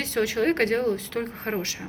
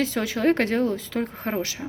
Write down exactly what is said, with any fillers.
Из всего человека делалось только хорошее.